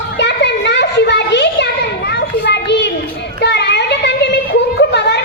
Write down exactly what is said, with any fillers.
त्याचं नाव शिवाजी त्याचं नाव शिवाजी तर आयोजकांचे मी खूप खूप आभार